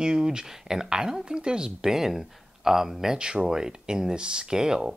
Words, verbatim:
huge, and I don't think there's been a Metroid in this scale